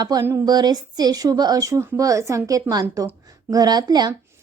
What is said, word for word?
आपण बरेचसे शुभ अशुभ संकेत मानतो. घरातल्या